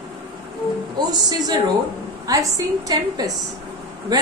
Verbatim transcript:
Oh Cicero, I've seen Tempest.